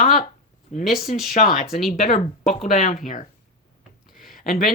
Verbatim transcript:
stop missing shots, and he better buckle down here. And Ben